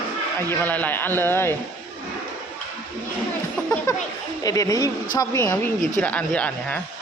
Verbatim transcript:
หยิบอะไรหลายอันเลยเอเดนนี้ชอบวิ่งอะวิ่งหยิบทีละอันทีละอันเนี่ยฮะ